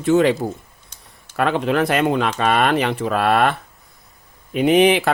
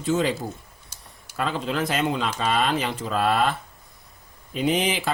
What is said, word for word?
tujuh ribu. Karena kebetulan saya menggunakan yang curah. Ini